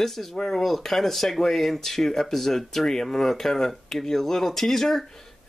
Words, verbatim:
This is where we'll kind of segue into episode three. I'm going to kind of give you a little teaser,